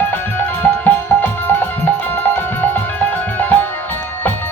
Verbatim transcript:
(no speech)